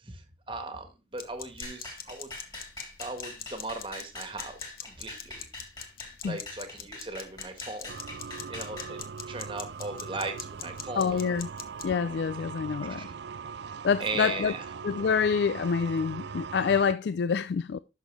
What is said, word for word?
Um, but I will use I would I would demodernize my house completely, like so I can use it like with my phone, you know, and turn up all the lights with my Oh phone. yes, yes, yes, yes. I know that. That's that And that that's very amazing. I, I like to do that.